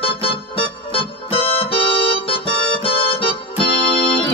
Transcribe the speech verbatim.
(no speech)